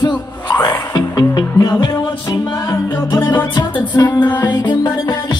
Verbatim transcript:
two, three. 나 외로웠지만 덕분에 버텼던 tonight. 그 말은